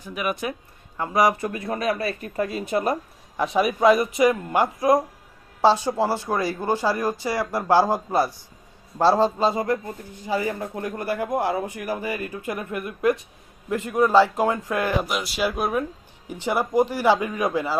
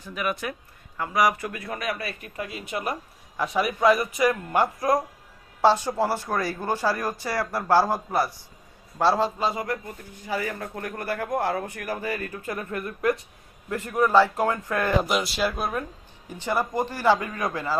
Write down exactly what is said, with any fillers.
Messenger আছে, আমরা চব্বিশ ঘন্টায় আমরা অ্যাক্টিভ থাকি ইনশাল্লাহ। আর শাড়ির প্রাইস হচ্ছে মাত্র পাঁচশো পঞ্চাশ করে। এইগুলো শাড়ি হচ্ছে আপনার বারো হাত প্লাস, বারো হাত প্লাস হবে। প্রতিটি শাড়ি আমরা খুলে খুলে দেখাবো। আর অবশ্যই কিন্তু আমাদের ইউটিউব চ্যানেল, ফেসবুক পেজ বেশি করে লাইক, কমেন্ট, আপনার শেয়ার করবেন। ইনশাল্লাহ প্রতিদিন আপডেট ভিডিও পাবেন। আর